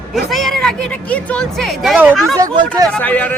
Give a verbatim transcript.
SIR এর আগে এটা কি চলছে? অভিষেক বলছে এসআইআর